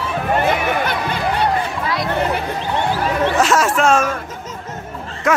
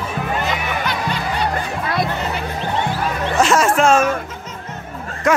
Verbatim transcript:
Asal